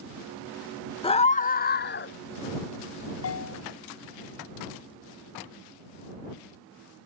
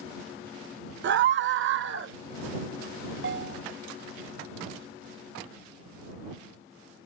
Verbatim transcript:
(no speech)